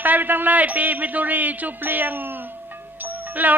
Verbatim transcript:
ตายไปตั้งหลายปีมิตุรีชุบเลี้ยงแล้ว